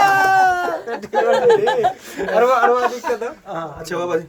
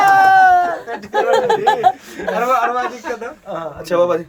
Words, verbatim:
अच्छा बाबा जी